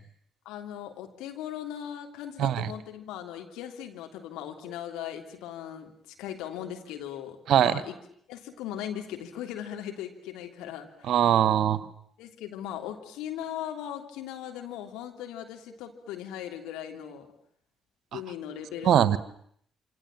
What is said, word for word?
あの、お手頃な感じだとはい。本当に、まあ、あの、行きやすいのは多分、まあ、沖縄が一番近いとは思うんですけど、まあ、はい。行きやすくもないんですけど、飛行機乗らないといけないから。あですけど、まあ、沖縄は沖縄でもう本当に私トップに入るぐらいのあ。あ、海のレベルそうなんです。の